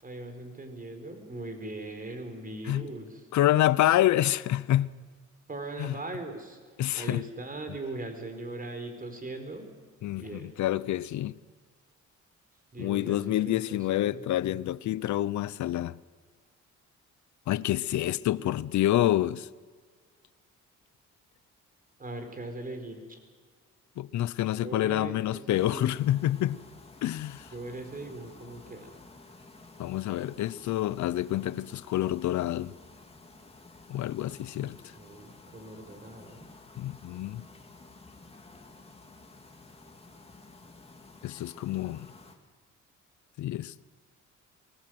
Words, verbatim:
Ahí vas entendiendo. Muy bien, un virus. Coronavirus. Coronavirus. Ahí está, dibujé al señor ahí tosiendo. Ujú, Bien, claro que sí. Muy dibujé al dos mil señor diecinueve tosiendo. trayendo aquí traumas a la... Ay, ¿qué es esto? Por Dios. A ver qué vas a elegir. No es que no sé Yo cuál era veré menos ese peor. dibujo. Yo veré ese dibujo como queda. Vamos a ver, esto, haz de cuenta que esto es color dorado o algo así, ¿cierto? Uy, color dorado. Ujú. Esto es como... Sí, es...